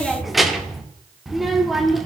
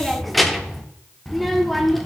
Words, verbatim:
No one